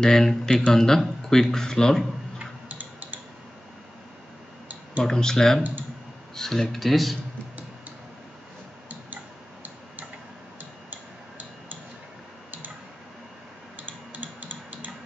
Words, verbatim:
then click on the quick floor, bottom slab, select this,